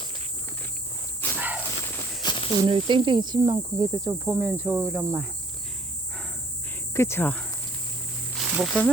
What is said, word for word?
오늘 땡땡이 친 만큼 그래도 좀 보면 좋으련만. 그쵸? 못 보면